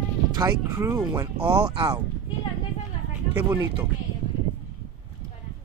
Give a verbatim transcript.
Tight crew went all out. Qué bonito.